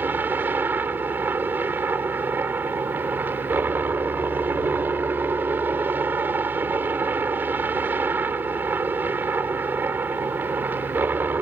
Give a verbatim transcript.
(no speech)